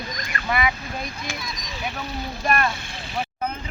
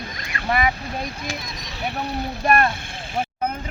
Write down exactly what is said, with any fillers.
ମାଆକୁ ଦେଇଛି ଏବଂ ମୁଦା